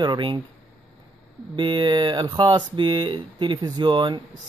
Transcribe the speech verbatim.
ميرورينج الخاص بتلفزيون